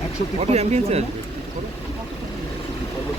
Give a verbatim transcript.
একশো অ্যাম্বিয়েন্স আছে।